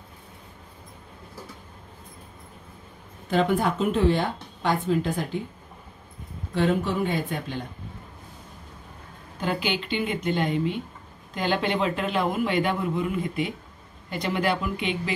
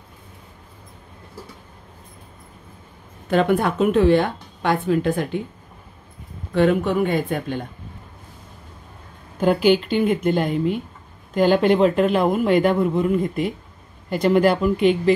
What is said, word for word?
तर आपण झाकून ठेवूया पाच मिनिटासाठी. गरम करून घ्यायचं आहे आपल्याला. तर केक टीन घेतलेला आहे मी. त्याला पहिले बटर लावून मैदा भुरभुरून घेते. ह्याच्यामध्ये आपण केक बेक